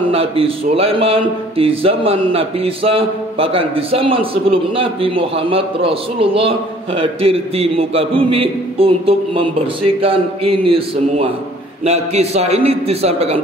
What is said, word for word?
Nabi Sulaiman, di zaman Nabi Isa, bahkan di zaman sebelum Nabi Muhammad Rasulullah hadir di muka bumi untuk membersihkan ini semua. Nah, kisah ini disampaikan